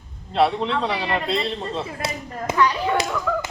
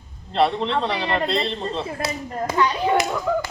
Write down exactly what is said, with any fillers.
அதுக்குள்ளேயும் நாங்கள் டெய்லி மக்கள்